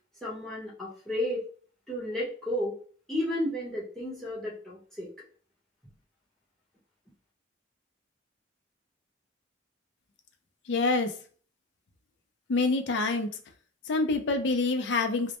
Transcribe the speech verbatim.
someone afraid to let go even when the things are the toxic. Yes, many times. Some people believe having